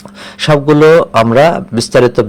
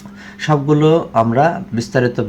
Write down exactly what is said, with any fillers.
সবগুলো আমরা বিস্তারিত